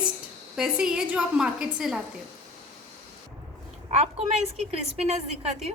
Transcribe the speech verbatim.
वैसे ये जो आप मार्केट से लाते हो। आपको मैं इसकी क्रिस्पीनेस दिखाती हूँ।